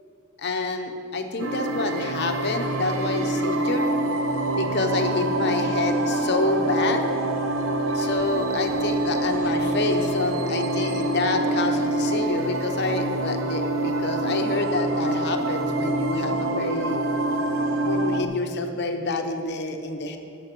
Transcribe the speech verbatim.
And I think that's what happened. That's why I seizure, because I hit my head so bad. So I think, and my face. So I think that caused the seizure because I because I heard that that happens when you have a very when you hit yourself very bad in the in the